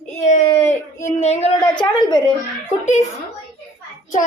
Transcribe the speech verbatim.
எங்களோட சேனல் பேரு குட்டீஸ்